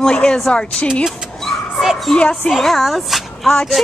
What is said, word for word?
Is our chief. Yes, he is. Uh,